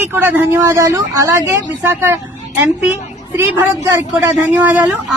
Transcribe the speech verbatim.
కూడా ధన్యవాదాలు. అలాగే విశాఖ ఎంపీ శ్రీ భరత్ గారికి కూడా ధన్యవాదాలు.